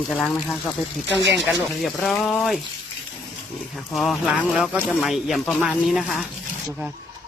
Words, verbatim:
จะล้างนะคะก็ไปผิดต้องแย่งกันลงเรียบร้อยนี่ค่ะพอล้างแล้วก็จะใหม่เอี่ยมประมาณนี้นะคะนะคะ